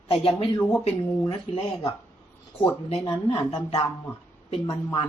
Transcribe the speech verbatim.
แต่ยังไม่รู้ว่าเป็นงูนะทีแรกอ่ะขดอยู่ในนั้นน่ะดำๆอ่ะเป็นมันๆ